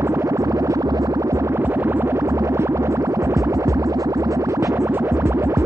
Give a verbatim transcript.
(no speech)